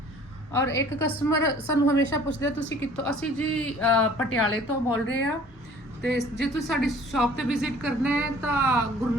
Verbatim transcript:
ਔਰ ਇੱਕ ਕਸਟਮਰ ਸਾਨੂੰ ਹਮੇਸ਼ਾ ਪੁੱਛਦੇ ਤੁਸੀਂ ਕਿੱਥੋਂ, ਅਸੀਂ ਜੀ ਪਟਿਆਲੇ ਤੋਂ ਬੋਲ ਰਹੇ ਆ। ਤੇ ਜੇ ਤੁਸੀਂ ਸਾਡੀ ਸ਼ਾਪ ਤੇ ਵਿਜ਼ਿਟ ਕਰਨਾ ਹੈ ਤਾਂ ਗੁਰੂ